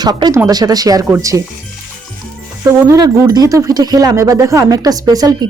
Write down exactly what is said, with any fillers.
সবটাই তোমাদের সাথে শেয়ার করছি। তো বন্ধুরা গুড় দিয়ে তো পিঠে খেলাম, এবার দেখো আমি একটা স্পেশাল পিঠে